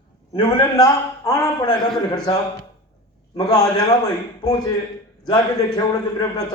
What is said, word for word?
ने बोले ना आना पड़ेगा तो घर साहब। मैं कहा आ जाएगा भाई। पहुंचे, जाके देखे उड़े तो मेरे